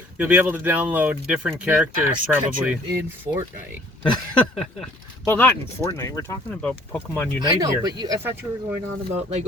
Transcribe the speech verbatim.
You'll be able to download different characters probably in Fortnite. Well, not in Fortnite. We're talking about Pokemon Unite here. I know, here. but you, I thought you were going on about like.